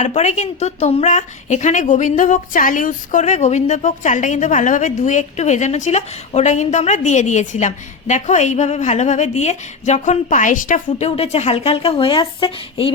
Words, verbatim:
তারপরে কিন্তু তোমরা এখানে গোবিন্দভোগ চাল ইউজ করবে। গোবিন্দভোগ চালটা কিন্তু ভালোভাবে ধুয়ে একটু ভেজানো ছিল, ওটা কিন্তু আমরা দিয়ে দিয়েছিলাম। দেখো এইভাবে ভালোভাবে দিয়ে যখন পায়েসটা ফুটে উঠেছে, হালকা হালকা হয়ে আসছে, এই